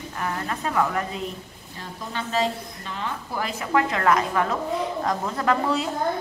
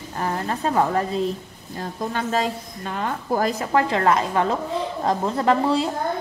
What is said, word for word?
à, nó sẽ bảo là gì? À, câu năm đây, nó cô ấy sẽ quay trở lại vào lúc à, bốn giờ ba mươi ấy.